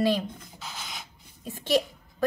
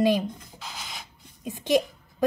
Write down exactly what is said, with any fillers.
name, इसके